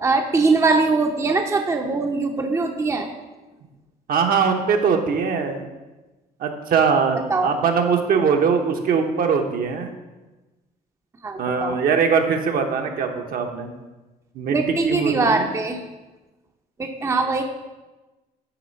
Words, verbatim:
Tin वाली वो होती है ना छत, वो उनके ऊपर भी होती है। हाँ हाँ उन पे तो होती है। अच्छा बताओ। अपन हम उस पे बोले हो, उसके ऊपर होती है। हाँ बताओ। हाँ यार एक बार फिर से बताना क्या पूछा आपने। मिट्टी मिट्टी की की मूर्ति। दीवार पे। मिट हाँ वही।